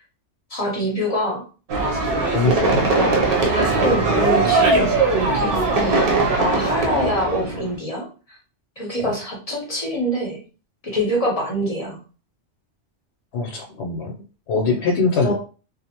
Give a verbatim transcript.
好리뷰가 마하라야 오브 인디아 여기가 사 점 칠인데 리뷰가 만 개야. 어 잠깐만. 어디 패딩턴 너